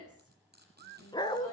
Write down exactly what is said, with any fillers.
Yes.